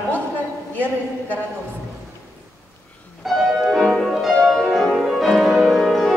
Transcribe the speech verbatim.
Работка Веры Городовской.